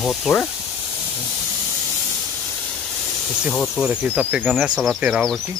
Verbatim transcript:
rotor. Esse rotor aqui tá pegando essa lateral aqui.